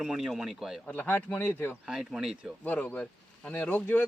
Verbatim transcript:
મણીઓ મણીકો આવ્યો એટલે સાઠ મણી થયો સાઠ મણી થયો બરોબર અને રોગ જેવો